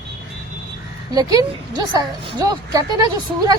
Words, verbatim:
लेकिन जो जो कहते हैं ना, जो सूरज